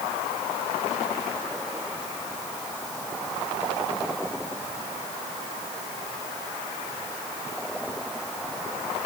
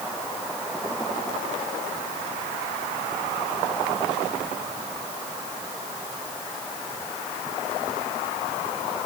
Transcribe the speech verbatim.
(no speech)